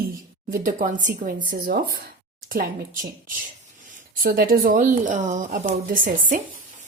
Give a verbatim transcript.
with the consequences of climate change. So that is all uh, about this essay.